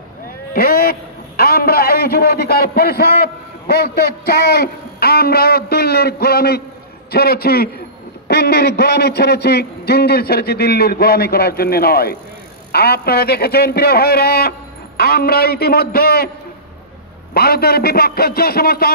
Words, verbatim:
ঠিক আমরা এই যুব অধিকার পরিষদ বলতে চাই, আমরাও দিল্লির গোলামি ছেড়েছি, দিল্লির গোলামি ছেড়েছি, জিঞ্জির ছেড়েছি দিল্লির গোলামি করার জন্য নয়। আপনারা দেখেছেন প্রিয় ভাইরা, আমরা ইতিমধ্যে ভারতের বিপক্ষে যে সমস্ত